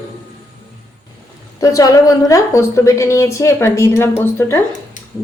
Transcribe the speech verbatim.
তো চলো বন্ধুরা, পোস্ত বেটে নিয়েছি, এবার দিয়ে দিলাম পোস্তটা।